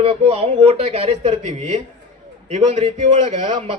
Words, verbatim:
ಅವ್ ಓಟಾಗಿ ಆರಿಸ್ತಿರ್ತೀವಿ. ಈಗ ಒಂದ್ ರೀತಿ ಒಳಗ